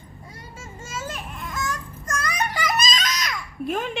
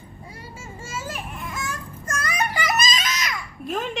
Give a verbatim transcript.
घेऊन